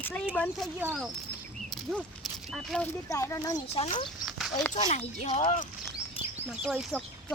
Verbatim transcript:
એટલે એ બંધ થઈ ગયો. જો આટલા સુધી ટાયરનો નિશાનો ઓછો નાખી ગયો. મને તો ઓછો